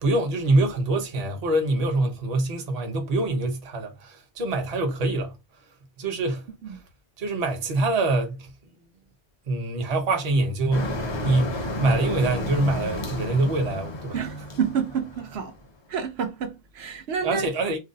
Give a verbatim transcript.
不用，就是你没有很多钱，或者你没有什么很多心思的话，你都不用研究其他的，就买它就可以了。就是就是买其他的，嗯，你还要花时间研究。你买了英伟达，你就是买了人类的未来，对吧？好，那而且而且